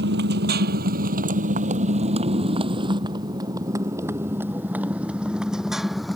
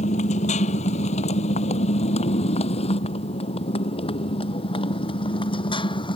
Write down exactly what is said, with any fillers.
(no speech)